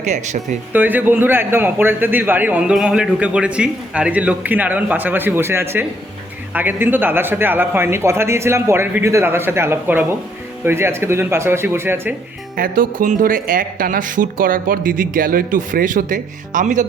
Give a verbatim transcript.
একসাথে। তো এই যে বন্ধুরা একদম অপরাজিতাদির বাড়ির অন্দরমহলে ঢুকে পড়েছি, আর এই যে লক্ষ্মী নারায়ণ পাশাপাশি বসে আছে। আগের দিন তো দাদার সাথে আলাপ হয়নি, কথা দিয়েছিলাম পরের ভিডিওতে দাদার সাথে আলাপ করাবো। তো এই যে আজকে দুজন পাশাপাশি বসে আছে। এতক্ষণ ধরে এক টানা শ্যুট করার পর দিদি গেল একটু ফ্রেশ হতে। আমি তো